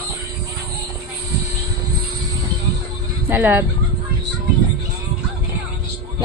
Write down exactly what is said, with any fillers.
Na love.